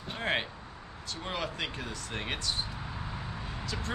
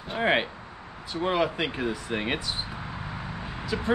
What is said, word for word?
All right, so what do I think of this thing? It's it's a pretty